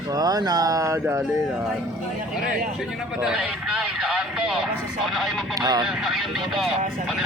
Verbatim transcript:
Ah, nadali lang. Pare, sino na pa dali? Saan to? Ano kayo magpapalit ng sakyan dito?